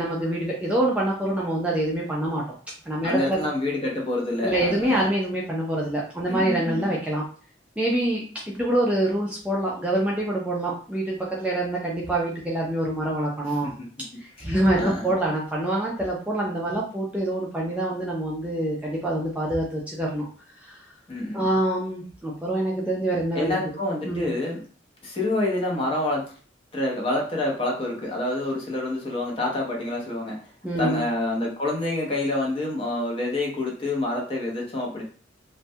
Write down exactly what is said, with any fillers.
நமக்கு வீடு ஏதோ ஒன்று பண்ண போகிறோம், நம்ம வந்து அதை எதுவுமே பண்ண மாட்டோம். நம்ம இடத்துல நம்ம வீடு கட்ட போகிறது இல்லை, இல்லை எதுவுமே யாருமே எதுவுமே பண்ண போகிறது இல்லை. அந்த மாதிரி இடங்கள் தான் வைக்கலாம். மேபி இப்படி கூட ஒரு ரூல்ஸ் போடலாம், கவர்மெண்ட்டே கூட போடலாம். வீட்டுக்கு பக்கத்தில் இடம் இருந்தால் கண்டிப்பாக வீட்டுக்கு எல்லாருமே ஒரு மரம் வளர்க்கணும், இந்த மாதிரிலாம் போடலாம். ஆனால் பண்ணுவாங்கன்னு தெரியல, போடலாம். இந்த மாதிரிலாம் போட்டு ஏதோ ஒரு பண்ணி தான் வந்து நம்ம வந்து கண்டிப்பாக அதை வந்து பாதுகாத்து வச்சுக்கணும். அப்புறம் எனக்கு தெரிஞ்சு வேறு என்ன, எல்லாருக்கும் வந்துட்டு சிறு வயதில் மரம் வளர்த்து வளர்த்துற பழக்கம் இருக்கு. அதாவது ஒரு சிலர் வந்து சொல்லுவாங்க, தாத்தா பாட்டிங்கெல்லாம் சொல்லுவாங்க, அந்த குழந்தைங்க கையில வந்து விதையை கொடுத்து மரத்தை விதைச்சோம் அப்படி